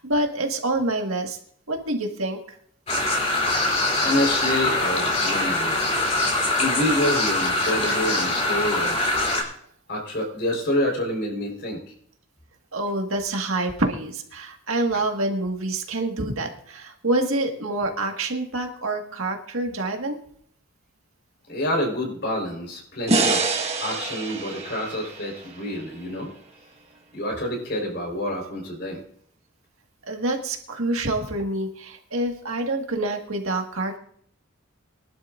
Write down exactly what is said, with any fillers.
But it's on my list. What did you think? Honestly, I was blown away. The visuals were incredible and the story was actually their story actually made me think. Oh, that's a high praise. I love when movies can do that. Was it more action packed or character driven? It had a good balance, plenty of action, but the characters felt real, you know? You actually cared about what happened to them. That's crucial for me. If I don't connect with the character,